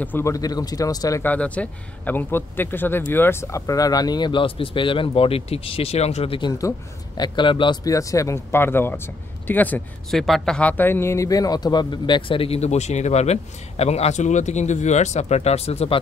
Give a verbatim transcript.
ফুল বডিতে এরকম ছিটানো স্টাইলের কাজ আছে এবং প্রত্যেকটার সাথে ভিউয়ার্স আপনারা রানিংয়ে ব্লাউজ পিস পেয়ে যাবেন। বডির ঠিক শেষের অংশটাতে কিন্তু এক কালার ব্লাউজ পিস আছে এবং পাড় দেওয়া আছে, ঠিক আছে। সো এই পাড়টা হাতায় নিয়ে নেবেন অথবা ব্যাক সাইডে কিন্তু বসিয়ে নিতে পারবেন এবং আঁচলগুলোতে কিন্তু ভিউয়ার্স আপনারা টার্সেলসও